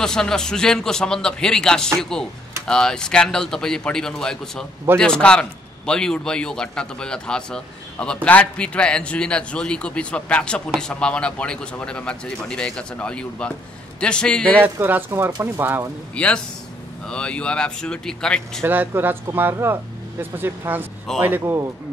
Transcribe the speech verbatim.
र सुजेनको सम्बन्ध फेरि गाँसिएको स्क्यान्डल तपाईले पढिरहनु भएको छ। त्यसकारण बलिउडमा यो घटना तपाईलाई थाहा छ। अब ब्राड पिट र एन्जेलिना जोलीको बीचमा प्याचअप हुने सम्भावना बढेको छ भनेर मान्छेले भनिरहेका छन् हलिउडमा। त्यसैले बेलायतको राजकुमार पनि भयो नि। Yes you are absolutely correct. बेलायतको राजकुमार र त्यसपछि फ्रान्स अहिलेको